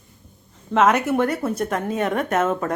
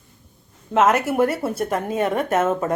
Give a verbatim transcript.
நம்ம அரைக்கும் போதே கொஞ்சம் தண்ணியாக இருந்தால் தேவைப்படாது.